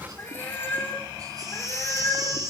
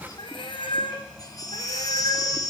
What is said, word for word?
(no speech)